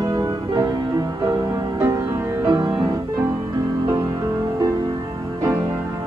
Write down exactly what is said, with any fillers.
(no speech)